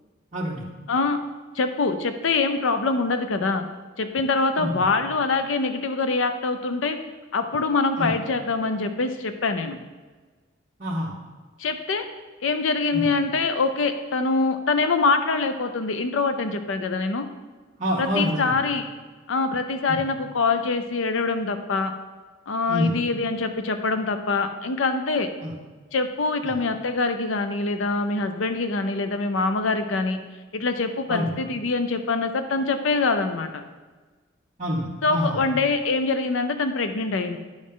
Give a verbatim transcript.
అవునండి. ఆ! చెప్పు. చెప్తే ఏం ప్రాబ్లమ్ ఉండదు కదా! చెప్పిన తర్వాత అవును. వాళ్ళు అలాగే నెగెటివ్‌గా రియాక్ట్ అవుతుంటే, అప్పుడు మనం ఆ! ఫైట్ చేద్దాం అని చెప్పేసి చెప్పా నేను. ఆహా! చెప్తే ఏం జరిగింది హ్మ్. అంటే, ఓకే. తను తనేమో మాట్లాడలేకపోతుంది. ఇంట్రోవర్ట్ అని చెప్పా గదా! నేను. ఆ! అవును. అవును. ప్రతిసారి ఆ! ప్రతిసారి హ్మ్. నాకు కాల్ చేసి ఏడవడం తప్ప, ఆహ్, హ్మ్. ఇది, ఇది అని చెప్పి చెప్పడం తప్ప, ఇంక అంతే. హ్మ్. చెప్పు ఇట్లా హ్మ్. మీ అత్తయ్య గారికి గాని, లేదా మీ హస్బెండ్‌కి గాని, లేదా మీ మామగారికి గాని, ఇట్లా చెప్పు అవును. పరిస్థితి ఇది అని చెప్పన్నా సరే తను చెప్పేది కాదనమాట. అవును. సో, ఆహా! వన్ డే ఏం జరిగిందంటే తను ప్రెగ్నెంట్ అయింది.